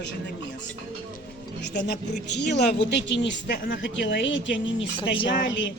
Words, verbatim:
Даже на место. Потому что она крутила, вот эти не ста... она хотела эти, они не стояли.